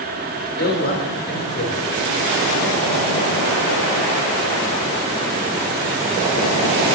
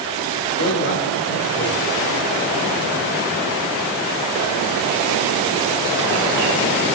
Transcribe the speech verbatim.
Jauh Pak.